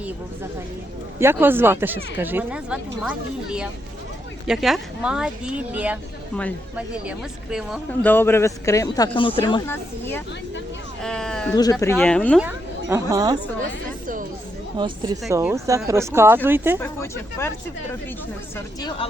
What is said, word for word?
Взагалі. Як вас звати, ще скажіть? Мене звати Мавілє. Як як? Мавілє. Маль... Мавілє, ми з Криму. Добре, ви з Криму. Так, ну тримай. У нас є е, дуже приємно. Ага. Острі соуси. Острі соуси. Розказуйте. З пекучих перців, тропічних сортів, але